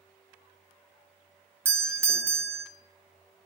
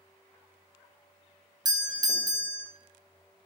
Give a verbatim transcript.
(no speech)